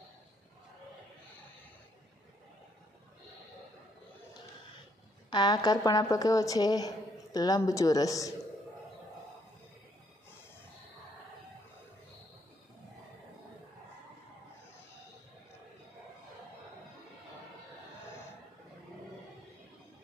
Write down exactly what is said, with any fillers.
આ આકાર પણ આપણો કેવો છે? લંબચોરસ.